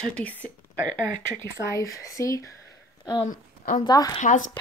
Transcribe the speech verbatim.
thirty, uh, thirty-five C, um, and that has